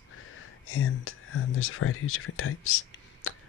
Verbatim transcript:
and um, there's a variety of different types.